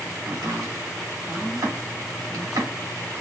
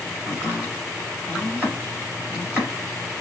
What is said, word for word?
(no speech)